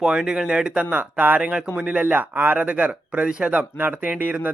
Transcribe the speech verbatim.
പോയിന്റുകൾ നേടിത്തന്ന താരങ്ങൾക്ക് മുന്നിലല്ല ആരാധകർ പ്രതിഷേധം നടത്തേണ്ടിയിരുന്നത്.